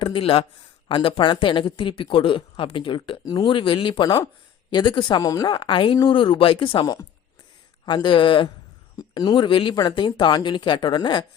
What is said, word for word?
விட்டுருந்தில்ல, அந்த பணத்தை எனக்கு திருப்பி கொடு அப்படின்னு சொல்லிட்டு. நூறு வெள்ளி பணம் எதுக்கு சமம்னா ஐநூறு ரூபாய்க்கு சமம். அந்த நூறு வெள்ளி பணத்தையும் தான் சொல்லி கேட்ட உடனே